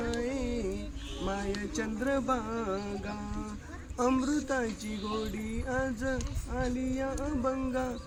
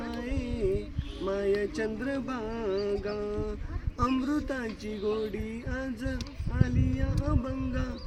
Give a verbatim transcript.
माया चंद्रभागा, अमृताची गोडी आज आलिया अभंगा.